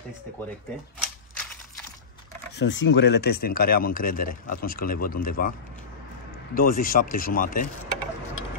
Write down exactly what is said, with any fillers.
Teste corecte. Sunt singurele teste în care am încredere atunci când le văd undeva. douăzeci și șapte jumate.